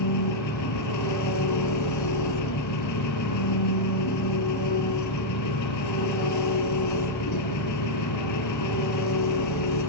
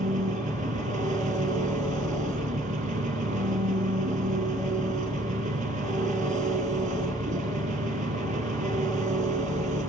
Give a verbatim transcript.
(no speech)